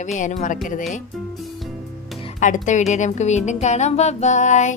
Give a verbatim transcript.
ചെയ്യാനും മറക്കരുതേ. അടുത്ത വീഡിയോയിൽ നമുക്ക് വീണ്ടും കാണാം. Bye bye.